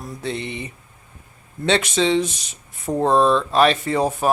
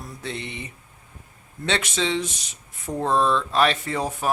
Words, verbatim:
the mixes for I Feel Fun.